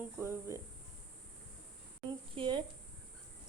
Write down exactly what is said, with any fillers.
করবে। নিচে